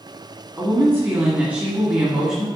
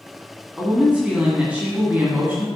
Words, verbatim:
A woman's feeling that she will be emotionally